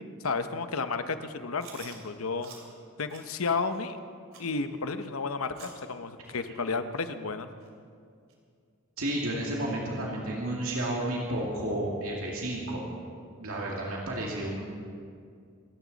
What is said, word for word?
¿Sabes? Como que la marca de tu celular, por ejemplo, yo tengo un Xiaomi y me parece que es una buena marca, o sea, como que su calidad-precio es buena. Sí, yo en este momento también tengo un Xiaomi Poco F cinco. La verdad me parece un